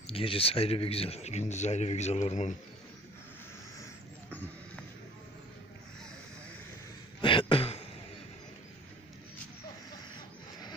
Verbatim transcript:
Gecesi ayrı bir güzel, gündüz ayrı bir güzel ormanın.